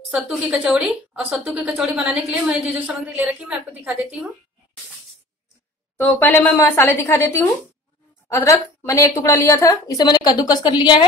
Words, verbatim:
सत्तू की कचौड़ी। और सत्तू की कचौड़ी बनाने के लिए मैं जो जो सामग्री ले रखी मैं आपको दिखा देती हूँ। तो पहले मैं मसाले दिखा देती हूँ। अदरक मैंने एक टुकड़ा लिया था, इसे मैंने कद्दूकस कर लिया है।